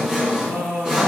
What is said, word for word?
Uh,